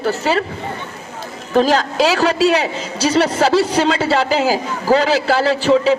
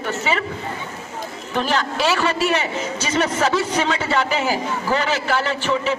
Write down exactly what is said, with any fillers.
तो सिर्फ दुनिया एक होती है जिसमें सभी सिमट जाते हैं, गोरे काले छोटे